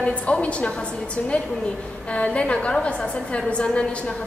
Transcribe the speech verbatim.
It's all միջնախասիրություններ ունի։ Լենա կարող ես ասել թե Ռուզաննան ինչ